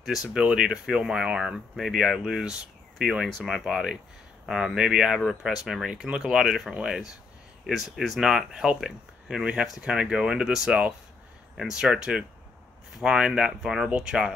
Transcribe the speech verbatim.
disability to feel my arm. Maybe I lose feelings in my body. Um, maybe I have a repressed memory. It can look a lot of different ways. Is is not helping, and we have to kind of go into the self and start to find that vulnerable child.